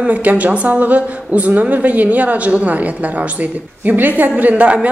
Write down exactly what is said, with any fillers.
möhkəm can sağlığı, uzun ömür və yeni yaradıcılıq nailiyyətləri arzu edib. Yubiley tədbirində